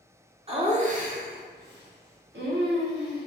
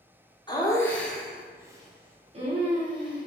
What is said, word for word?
(no speech)